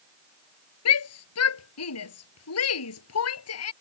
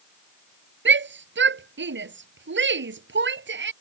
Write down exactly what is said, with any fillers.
Mister Penis, please point to